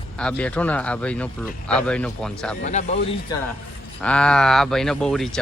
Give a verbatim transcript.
આ બેઠો ને આ ભાઈનો આ ભાઈનો ફોન છે. મને બહુ રીચ ચડા. હા આ ભાઈને બહુ રીચ